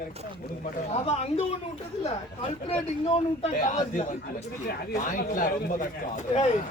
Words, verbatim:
அங்க ஒண்ணு விட்டது இல்ல, கல்குலேட் இங்க ஒண்ணு விட்டா